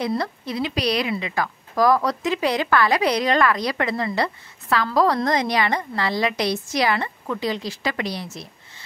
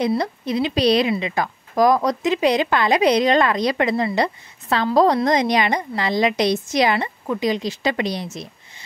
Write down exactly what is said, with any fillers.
എന്നും ഇതിന് പേരുണ്ട് കേട്ടോ. അപ്പോൾ ഒത്തിരി പേര് പല പേരുകളിൽ അറിയപ്പെടുന്നുണ്ട്. സംഭവം ഒന്ന് തന്നെയാണ്, നല്ല ടേസ്റ്റിയാണ്, കുട്ടികൾക്ക് ഇഷ്ടപ്പെടുകയും ചെയ്യും.